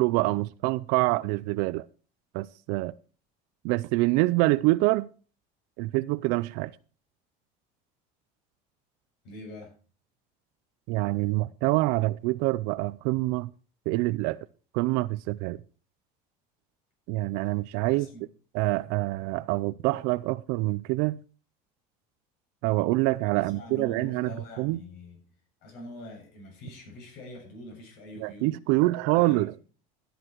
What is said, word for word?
بقى مستنقع للزبالة. بس بس بالنسبة لتويتر، الفيسبوك ده مش حاجة. ليه بقى؟ يعني المحتوى على تويتر بقى قمة في قلة الأدب، قمة في السفالة. يعني أنا مش بس عايز آه، آه، أوضح لك أكتر من كده، أو أقول لك على اسمع ان أمثلة هو بعينها أنا محتوى شفتهم. يعني، اسمع ان هو مفيش مفيش فيه اي حدود، مفيش فيه اي مفيش قيود. قيود خالص.